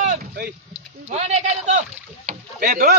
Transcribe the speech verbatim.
Mana kau tu? Eh, dua.